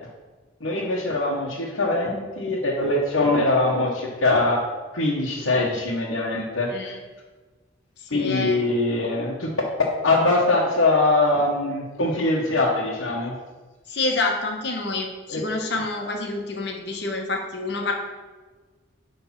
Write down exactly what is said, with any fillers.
Noi invece eravamo circa venti e per lezione eravamo circa quindici sedici mediamente. Mm. Quindi tutto abbastanza um, confidenziale, diciamo. Sì, esatto, anche noi ci conosciamo quasi tutti, come ti dicevo, infatti uno parla